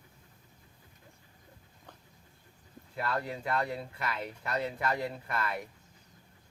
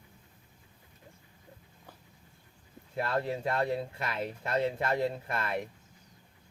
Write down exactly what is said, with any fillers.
เช้าเย็นเช้าเย็นไข่เช้าเย็นเช้าเย็นไข่